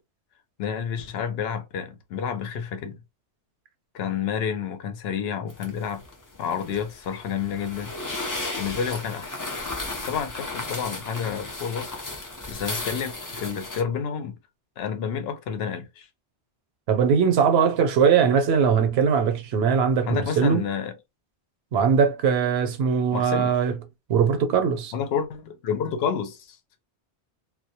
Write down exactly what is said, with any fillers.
داني ألفيش مش عارف بيلعب بيلعب بخفة كده. كان مرن وكان سريع وكان بيلعب عرضيات الصراحة جميلة جدا. بالنسبة لي هو كان أحسن. طبعا كابتن طبعا حاجة فوق الوصف. بس أنا بتكلم في الاختيار بينهم. أنا بميل أكتر لداني ألفيش. طب ما تيجي نصعبها اكتر شويه، يعني مثلا لو هنتكلم على الباك الشمال عندك عندك مارسيلو، مثلا آه، وعندك آه، اسمه مارسيلو. آه، وروبرتو كارلوس. عندك روبرت- روبرتو كارلوس.